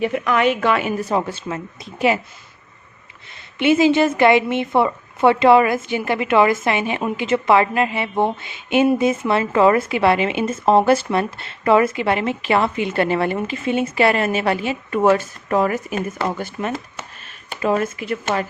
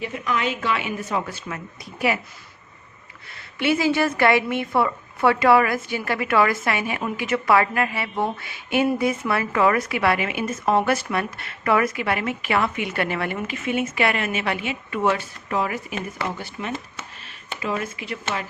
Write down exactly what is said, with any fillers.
या फिर आएगा इन दिस अगस्त मंथ, ठीक है। Please angels guide me for for taurus, जिनका भी टॉरस साइन है, उनके जो पार्टनर हैं वो इन दिस मंथ टॉरस के बारे में, in this August month taurus के बारे में क्या फील करने वाले, उनकी फीलिंग्स क्या रहने वाली हैं towards taurus in this August month. Taurus की जो पार्ट